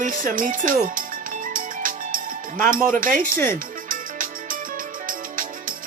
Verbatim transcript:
Alicia, me too. My motivation.